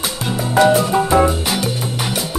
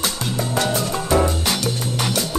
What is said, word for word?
(no speech)